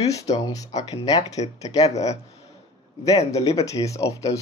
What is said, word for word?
two stones are connected together, then the liberties of those